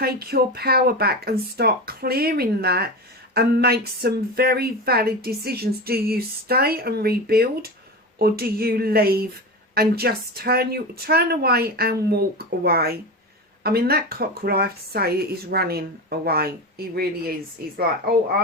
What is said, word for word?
take your power back and start clearing that and make some very valid decisions. Do you stay and rebuild, or do you leave and just turn you turn away and walk away? I mean, that cockerel, I have to say, is running away. He really is. He's like, oh, I